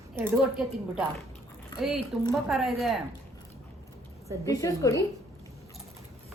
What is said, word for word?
ಎರಡು ಒಟ್ಟಿಗೆ ತಿನ್ಬಿಟ್ಟ. ಏಯ್ ತುಂಬಾ ಖಾರ ಇದೆ. ಟಿಶ್ಯೂಸ್ ಕೊಡಿ.